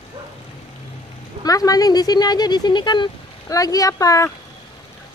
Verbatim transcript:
Mas mancing di sini aja, di sini kan lagi apa?